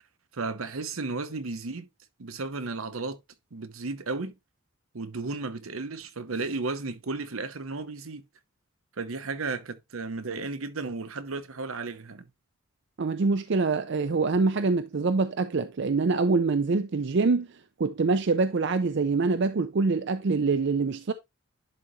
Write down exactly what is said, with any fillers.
فبحس ان وزني بيزيد بسبب ان العضلات بتزيد قوي والدهون ما بتقلش، فبلاقي وزني الكلي في الاخر ان هو بيزيد. فدي حاجة كانت مضايقاني جدا ولحد دلوقتي بحاول اعالجها يعني. اما دي مشكلة. آه، هو اهم حاجة انك تظبط اكلك، لان انا اول ما نزلت الجيم كنت ماشية باكل عادي زي ما انا باكل كل الاكل اللي, اللي مش صحي.